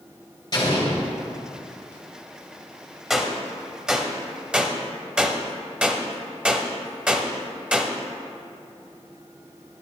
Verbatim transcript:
(no speech)